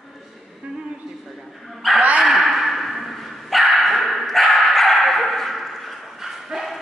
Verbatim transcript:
She forgot. One.